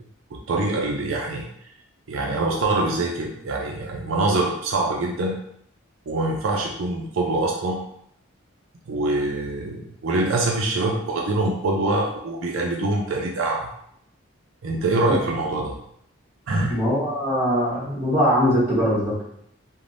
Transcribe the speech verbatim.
والطريقه اللي يعني يعني انا بستغرب ازاي كده، يعني يعني مناظر صعبه جدا وما ينفعش تكون قدوه اصلا، و... وللاسف الشباب واخدينهم قدوه وبيقلدوهم تقليد اعمى. انت ايه رايك في الموضوع ده؟ ما هو الموضوع عامل زي التجارة بالظبط.